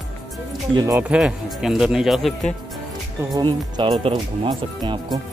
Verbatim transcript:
ये लॉक है, इसके अंदर नहीं जा सकते, तो हम चारों तरफ घुमा सकते हैं आपको।